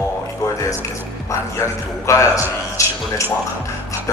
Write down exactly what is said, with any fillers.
어, 이거에 대해서 계속 많은 이야기들이 오가야지 이 질문에 정확한 답변